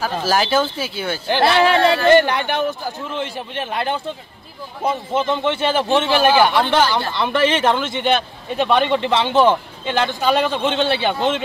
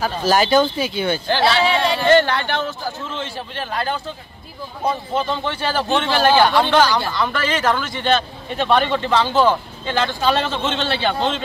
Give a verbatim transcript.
Light house নিয়ে কি হয়েছে? লাইট হাউসটা শুরু হয়েছে বুঝলেন, লাইট হাউস তো প্রথম কইছে গরিবের লাগে। আমরা আমরা এই ধারণা যে এই যে বাড়ি ঘরটি ভাঙবো, এই লাইট হাউস কার লাগে? গরিবের লাগে।